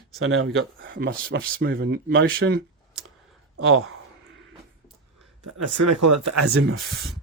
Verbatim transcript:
So now we've got a much, much smoother motion. Oh, that's what they call it, the azimuth.